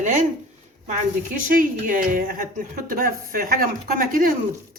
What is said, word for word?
ما عندكيش هتنحط بقى في حاجه محكمه كده